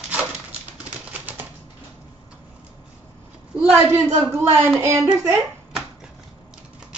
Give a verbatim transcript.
Legends of Glenn Anderson.